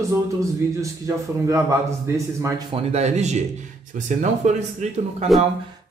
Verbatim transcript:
os outros vídeos que já foram gravados desse smartphone da L G. Se você não for inscrito no canal,